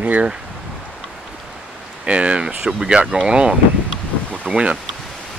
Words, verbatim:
here and see what we got going on with the wind.